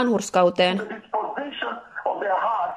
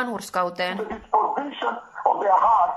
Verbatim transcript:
vanhurskauteen.